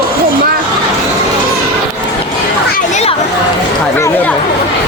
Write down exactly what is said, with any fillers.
ผมมาถ่ายได้หรอถ่ายได้เริ่มเลย